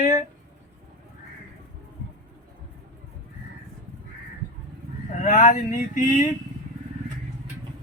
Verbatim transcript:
राजनीतिक